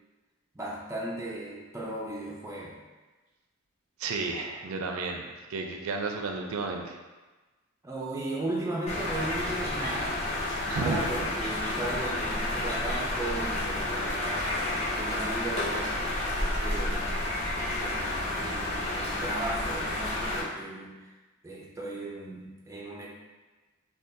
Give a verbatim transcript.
bastante pro videojuego. Sí, yo también. ¿Qué, qué, qué andas jugando últimamente? Oh, y últimamente jugué Smash. Smash porque me acuerdo que en aquella etapa todos eh, los amigos eh, en, en mi trabajo, ¿no? Porque estoy en, en un